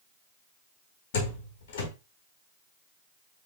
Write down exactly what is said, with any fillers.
(no speech)